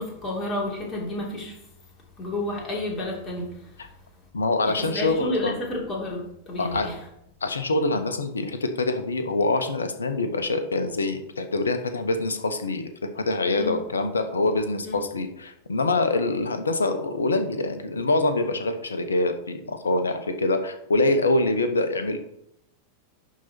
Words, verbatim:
في القاهره والحتت دي مفيش جوه اي بلد تاني. ما هو يعني علشان ازاي الشغل شغل اللي اسافر القاهره؟ طب يعني ع- ايه؟ عشان شغل الهندسه انت في حته فاتح دي، هو عشان الاسنان بيبقى شا... يعني زي بتعتبريها فاتح بيزنس خاص ليه، فاتح عياده مم. والكلام ده هو بيزنس مم. خاص ليه. انما الهندسه قليل، يعني المعظم بيبقى شغال في شركات، في مصانع، في كده. قليل قوي اللي بيبدا يعمل